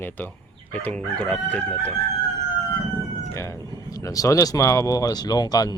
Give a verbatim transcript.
nito, itong grafted na to. Yan, Lanzones mga kabukals, Longkan.